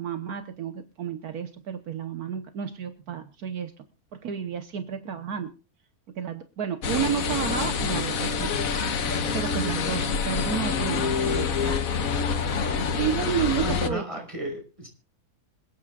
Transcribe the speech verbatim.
mamá, te tengo que comentar esto, pero pues la mamá nunca, no estoy ocupada, soy esto, porque vivía siempre trabajando. Porque las, bueno, una no trabajaba, no, pero pues las dos, cada una de ellas. Y los niños aprovechan. Que